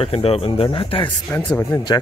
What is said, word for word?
Freaking dope, and they're not that expensive. I think Jack